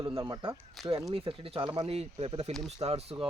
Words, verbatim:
ఉందన్నమాట. సో అన్ని ఫెసిలిటీ చాలా మంది పెద్ద ఫిలిం స్టార్స్